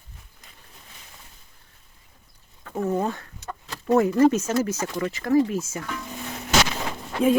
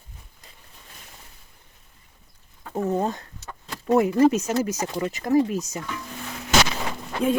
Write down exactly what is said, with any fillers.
О, ой, не бійся, не бійся, курочка, не бійся. Я, я,